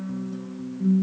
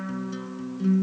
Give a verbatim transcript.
(no speech)